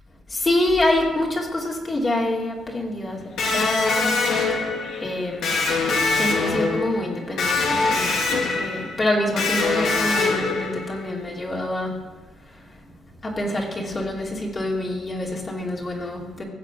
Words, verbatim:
Sí, hay muchas cosas que ya he aprendido a hacer. Eh, siempre he sido como muy independiente, eh, pero al mismo tiempo ser muy independiente también me ha llevado a, a pensar que solo necesito de mí y a veces también es bueno tener